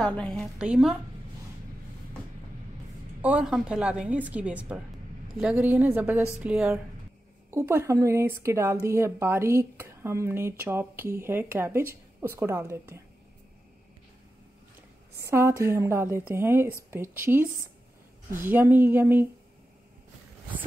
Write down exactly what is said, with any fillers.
डाल रहे हैं कीमा और हम फैला देंगे इसकी बेस पर। लग रही है ना ज़बरदस्त लेयर। ऊपर हमने इसके डाल दी है बारीक हमने चॉप की है कैबेज, उसको डाल देते हैं। साथ ही हम डाल देते हैं इस पे चीज़, यमी यमी।